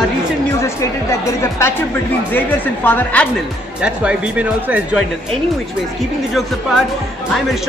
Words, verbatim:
Recent news has stated that there is a patch-up between Xavier's and Father Agnel. That's why Beeman also has joined us. Any which ways, keeping the jokes apart, I'm Irshad.